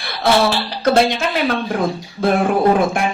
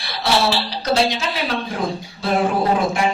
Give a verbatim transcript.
Uh, kebanyakan memang berut, berurutan